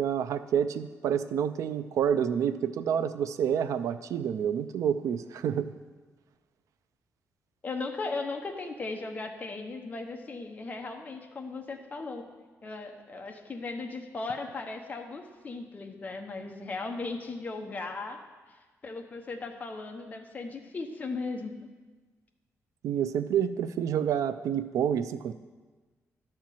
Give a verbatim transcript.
a raquete parece que não tem cordas no meio, porque toda hora você erra a batida, meu. Muito louco isso. Eu nunca, eu nunca tentei jogar tênis, mas assim, é realmente como você falou. Eu, eu acho que vendo de fora parece algo simples, né? Mas realmente jogar, pelo que você está falando, deve ser difícil mesmo. Sim, eu sempre preferi jogar ping-pong, assim, quando